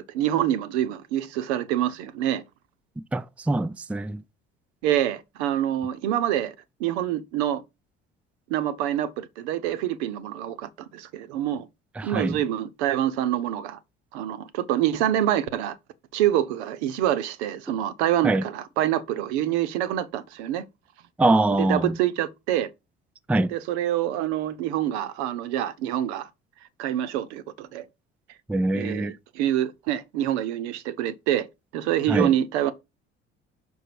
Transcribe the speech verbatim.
日本にも随分輸出されてますよね。あ、そうなんですね。ええ、あの、今まで日本の生パイナップルって大体フィリピンのものが多かったんですけれども、今随分台湾産のものが、あの、ちょっとに、さんねんまえから中国が意地悪して、その台湾からパイナップルを輸入しなくなったんですよね。はい、で、ダブついちゃって、はい、で、それをあの日本が、あの、じゃあ日本が買いましょうということで、えーね、日本が輸入してくれて、でそれ非常に台湾